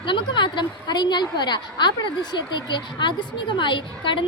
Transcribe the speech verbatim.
നമുക്ക് മാത്രം അറിഞ്ഞാൽ പോരാ, ആ പ്രദേശത്തേക്ക് ആകസ്മികമായി കടന്നു